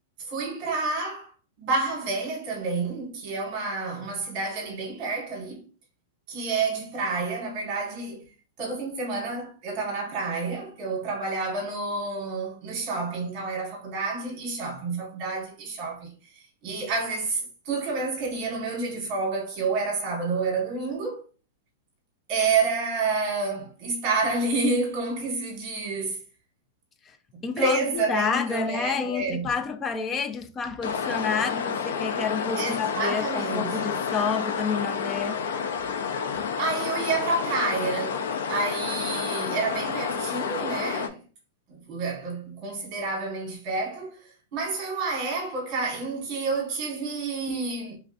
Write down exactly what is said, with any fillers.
Fui pra Barra Velha também, que é uma, uma cidade ali bem perto ali, que é de praia. Na verdade, todo fim de semana eu tava na praia, porque eu trabalhava no, no shopping, então era faculdade e shopping, faculdade e shopping. E às vezes tudo que eu menos queria no meu dia de folga, que ou era sábado ou era domingo, era estar ali, como que se diz, presa dentro do Enclausurada, né, entre é, quatro paredes, com ar-condicionado, você quer quer um pouquinho fresco, um pouco de exatamente. sol, vitamina D. Aí eu ia pra praia. Aí era bem pertinho, né? Consideravelmente perto. Mas foi uma época em que eu tive